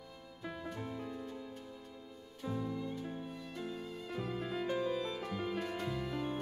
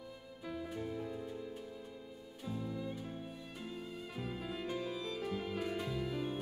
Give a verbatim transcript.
(no speech)